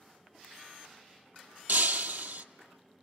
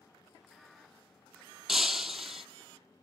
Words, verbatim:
(no speech)